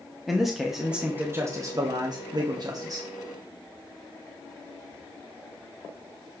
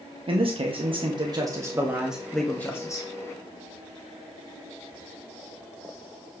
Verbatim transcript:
In this case, instinctive justice belies legal justice.